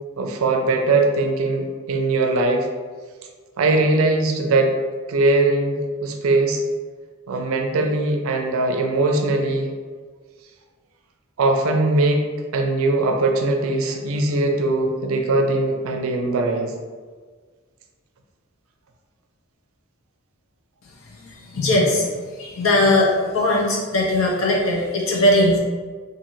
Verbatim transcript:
for better thinking in your life. I realized that clearing space uh, mentally and uh, emotionally often make a new opportunities easier to recording and embrace. Yes, the points that you have collected, it's very